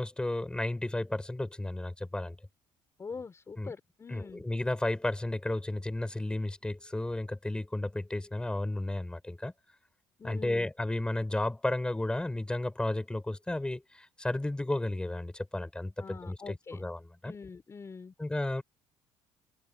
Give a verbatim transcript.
Almost ninety five percent వచ్చిందండి నాకు చెప్పాలంటే. ఓహ్! హ్మ్. సూపర్. హ్మ్. హ్మ్. మిగతా ఫైవ్ పర్సెంట్ ఎక్కడో చిన్న చిన్న సిల్లీ మిస్టేక్స్ ఇంకా తెలియకుండా పెట్టేసినవి అవన్నీ ఉన్నాయన్నమాట ఇంకా. అంటే హ్మ్. అవి మన జాబ్ పరంగా గూడా నిజంగా ప్రాజెక్ట్‌లోకొస్తే అవి సరిదిద్దుకోగలిగేవే అండి చెప్పాలంటే. అంత ఆ! పెద్ద మిస్టేక్స్ ఓకే. కూడా కావన్నమాట. హ్మ్. హ్మ్. ఇంకా